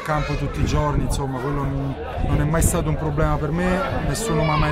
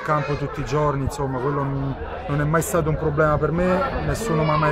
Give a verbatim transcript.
campo tutti i giorni, insomma, quello non, non è mai stato un problema per me, nessuno mi ha mai